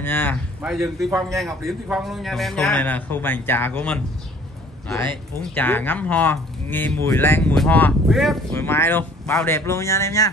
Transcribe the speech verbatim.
nha. Mai dừng Tuy Phong nha, Ngọc Điểm Tuy Phong luôn nha anh em nha. Khu này là khu bàn trà của mình. Đấy, uống trà ngắm hoa, nghe mùi lan mùi hoa, mùi mai luôn, bao đẹp luôn nha anh em nha.